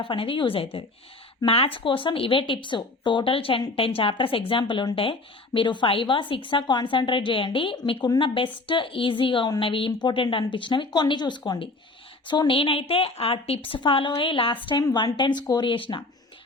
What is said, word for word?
అనేది యూజ్ అవుతుంది. మ్యాథ్స్ కోసం ఇవే tips. Total ten ten chapters example ఉంటే మీరు ఫైవా సిక్సా కాన్సన్ట్రేట్ చేయండి. మీకున్న బెస్ట్ ఈజీగా ఉన్నవి ఇంపార్టెంట్ అనిపించినవి కొన్ని చూసుకోండి. సో నేనైతే ఆ టిప్స్ ఫాలో అయ్యి last time one ten score చేసిన.